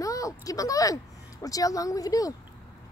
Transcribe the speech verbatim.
No, keep on going. Let's see how long we can do.